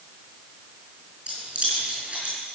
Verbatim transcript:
(no speech)